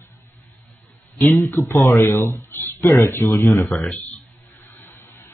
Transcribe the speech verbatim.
incorporeal, spiritual universe.